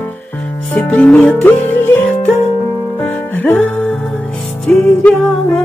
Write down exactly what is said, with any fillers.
все приметы лета растеряла.